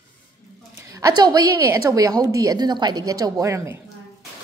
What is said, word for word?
ꯑꯆꯧꯕ ꯌꯦꯡꯉꯦ ꯑꯆꯧꯕ ꯌꯥꯎꯍꯧꯗꯦ ꯑꯗꯨꯅ ꯈ꯭ꯋꯥꯏꯗꯒꯤ ꯑꯆꯧꯕ ꯑꯣꯏꯔꯝꯃꯦ